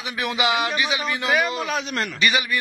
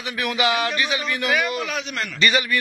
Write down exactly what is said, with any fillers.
भी ਹੁੰਦਾ ਡੀਜ਼ਲ ਵੀ ਡੀਜ਼ਲ ਵੀ